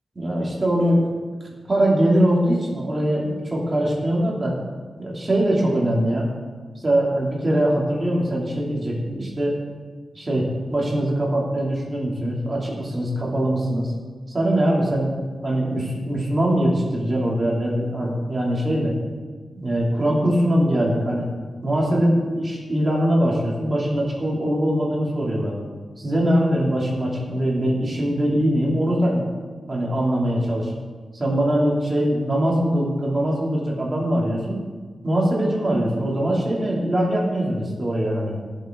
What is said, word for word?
Ya işte oraya para gelir olduğu için oraya çok karışmıyorlar da ya şey de çok önemli ya. Mesela hani bir kere hatırlıyor musun? Hani şey diyecektin işte şey başınızı kapatmaya düşünür müsünüz? Açık mısınız? Kapalı mısınız? Sana ne abi sen hani Müs- Müslüman mı yetiştireceksin orada yani, yani şey mi? E, Kur'an kursuna mı geldik? Hani muhasebe iş ilanına başlıyorsun. Başının açık ol- olup olmadığını soruyorlar. Size ne abi benim başım açık mı değil mi? Ben işimde iyi miyim? Onu sen hani anlamaya çalış. Sen bana hani şey namaz mı kıl, namaz kıldıracak adam mı arıyorsun? Muhasebeci mi arıyorsun? O zaman şey mi? İlahiyat mezunu iste oraya hani.